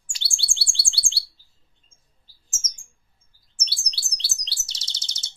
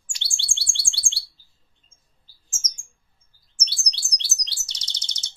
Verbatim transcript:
(no speech)